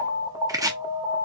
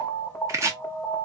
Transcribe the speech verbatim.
(no speech)